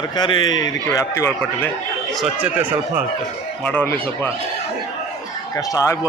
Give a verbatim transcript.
ಸರ್ಕಾರಿ ಇದಕ್ಕೆ ವ್ಯಾಪ್ತಿಗೆ ಒಳಪಟ್ಟಿದೆ. ಸ್ವಚ್ಛತೆ ಸ್ವಲ್ಪ ಮಾಡುವಲ್ಲಿ ಸ್ವಲ್ಪ ಕಷ್ಟ ಆಗ್ಬೋದು.